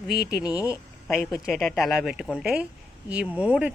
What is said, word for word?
వీటిని పైకి వచ్చేటట్టు అలా పెట్టుకుంటే ఈ మూడు